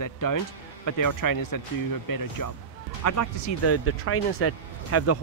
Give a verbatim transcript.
that don't, but there are trainers that do a better job. I'd like to see the, the trainers that have the